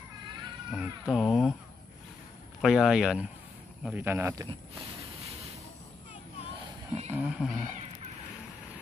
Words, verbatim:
Ito. Kaya yan. Nakita natin.